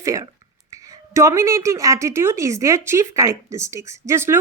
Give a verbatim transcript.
fair. Dominating attitude is their chief characteristics. Just look